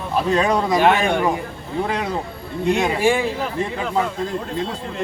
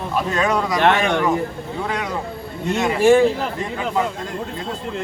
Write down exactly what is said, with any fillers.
ಅದು ಹೇಳಿದ್ರು ಇವ್ರು ಹೇಳಿದ್ರು ಮಾಡ್ತೀನಿ